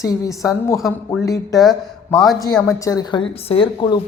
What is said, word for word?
C V Shanmugam உள்ளிட்ட மாஜி அமைச்சர்கள் செயற்குழு